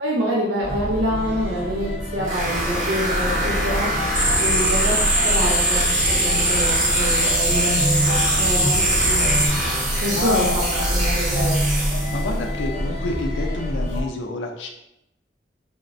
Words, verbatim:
Poi magari vai a Milano, inizi a fare il giro, quindi per sperare che ma guarda che comunque il detto milanese o la C